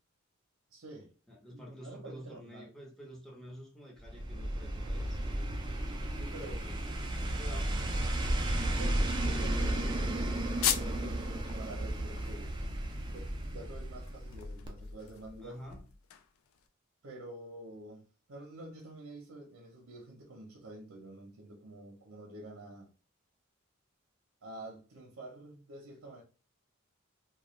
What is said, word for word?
Sí, Ah, Los, par- los, no me pues, los parece torneos, normal. pues, pues los torneos esos como de calle que uno pregunta y así. Sí, pero, pero no, no se puede hacer como comparar eso porque pues, ya todo es más fácil, es más- se puede hacer más Ajá. didáctico. Pero no, no, yo también he visto en esos videos gente con mucho talento y no, no entiendo cómo, cómo no llegan a, a triunfar de cierta manera.